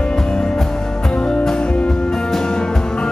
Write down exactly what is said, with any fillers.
(no speech)